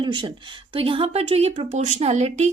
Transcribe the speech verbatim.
Solution. तो यहाँ पर जो ये प्रोपोर्शनैलिटी